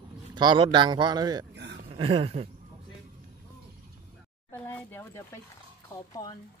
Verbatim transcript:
ท่อรถดังเพราะนะพี่ไปเลยเดี๋ยวเดี๋ยวไปขอพร